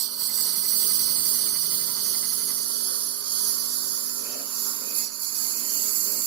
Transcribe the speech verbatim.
(no speech)